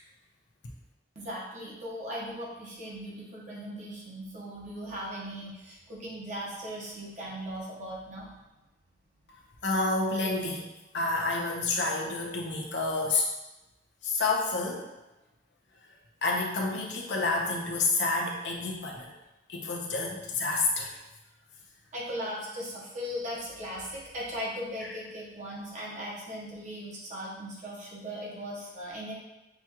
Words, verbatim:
Exactly. So I do appreciate beautiful presentation. So do you have any cooking disasters you can laugh about now? Uh, plenty. Uh, I once tried uh, to make a s- souffle and it completely collapsed into a sad, eggy puddle. It was a disaster. I collapsed the suffle. That's classic. I tried to bake a cake once and I accidentally used salt instead of sugar. It was uh,